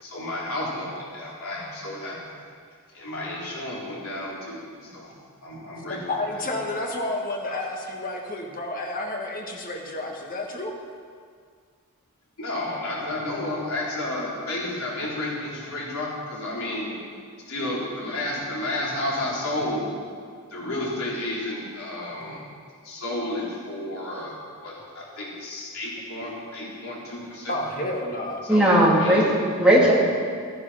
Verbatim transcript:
So my house note went down. I am so happy. And my insurance went down too. So I'm, I'm ready. Hey, Turner, that's why I wanted to ask you right quick, bro. Hey, I heard interest rate drops. Is that true? No, I, I don't. Ask uh, Vegas have interest rate, interest rate drop because I mean, still the last the last house I sold, the real estate agent um, sold it for what I think it's eight point eight point two percent. Oh hell no! So, no, rates rates